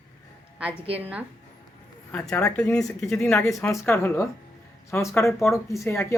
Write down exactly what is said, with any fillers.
আজকের না। আচ্ছা, আর একটা জিনিস, কিছুদিন আগে সংস্কার হলো, সংস্কারের পরও কি সেই একই